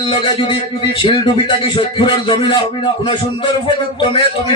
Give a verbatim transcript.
লগে যদি শিলডুবি থাকি সত্যুরের জমিন কোন সুন্দর উপযুক্ত মেয়ে তুমি